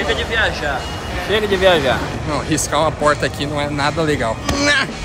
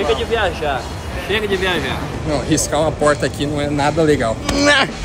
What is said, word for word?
Chega de viajar. Chega de viajar. Não, riscar uma porta aqui não é nada legal.